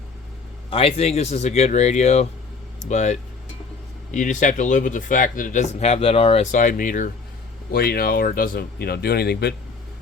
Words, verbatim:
I think this is a good radio, but you just have to live with the fact that it doesn't have that R S I meter, well, you know, or it doesn't, you know, do anything. But